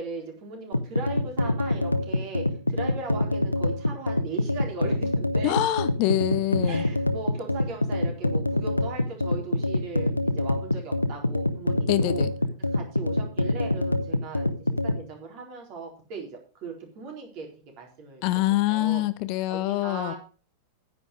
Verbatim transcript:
이제 부모님 막 드라이브 삼아 이렇게 드라이브라고 하기에는 거의 차로 한 네 시간이 걸리는데 네. 뭐 겸사겸사 이렇게 뭐 구경도 할 겸 저희 도시를 이제 와본 적이 없다고 부모님도 네네네. 그래서 같이 오셨길래 그래서 제가 이제 식사 대접을 하면서 그때 이제 그렇게 부모님께 되게 말씀을 드렸었죠. 아 그래요? "여기가"